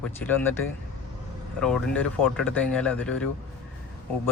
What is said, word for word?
കൊച്ചിയിൽ വന്നിട്ട് റോഡിൻ്റെ ഒരു ഫോട്ടോ എടുത്തു കഴിഞ്ഞാൽ അതിലൊരു ഊബർ